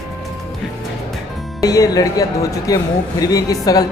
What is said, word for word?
ये लड़कियां धो चुकी है मुंह, फिर भी इनकी शकल